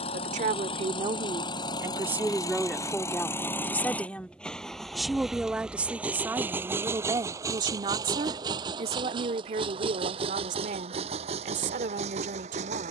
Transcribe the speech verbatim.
But the traveler paid no heed and pursued his road at full gallop. She said to him, "She will be allowed to sleep beside me in her little bed, will she not, sir? And so let me repair the wheel like an honest man, and set out on your journey tomorrow,